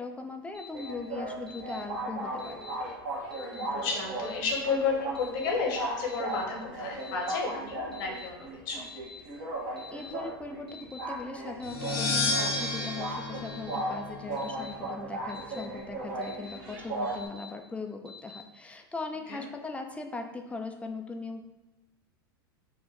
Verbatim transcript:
কমাবে এবং রোগী আসলে দ্রুত আরোগ্য হতে পারে। বুঝলাম। তো এসব পরিবর্তন করতে গেলে সবচেয়ে বড় বাধা কোথায়? বাজেট নাকি অন্য কিছু? এ ধরনের পরিবর্তন করতে গেলে সাধারণত প্রধান বাধা যেটা হয় সেটা সাধারণত বাজেটের একটা সংকটন দেখা সংকট দেখা যায় কিংবা কঠোর নীতিমালা আবার প্রয়োগও করতে হয়। তো অনেক ওকে। হাসপাতাল আছে বাড়তি খরচ বা নতুন নিয়ম